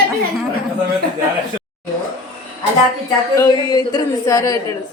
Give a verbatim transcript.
ഇത്ര നിസ്സാരമായിട്ടാണ്